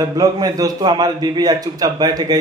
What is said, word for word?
Blog में दोस्तों हमारी बीबी आज चुपचाप बैठ गई।